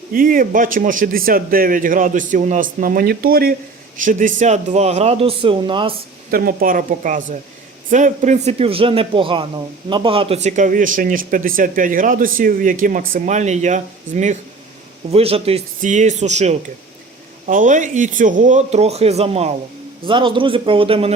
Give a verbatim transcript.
І бачимо шістдесят дев'ять градусів у нас на моніторі, шістдесят два градуси у нас термопара показує. Це, в принципі, вже непогано. Набагато цікавіше, ніж п'ятдесят п'ять градусів, які максимальні я зміг вижати з цієї сушилки. Але і цього трохи замало. Зараз, друзі, проведемо